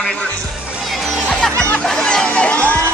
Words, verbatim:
itu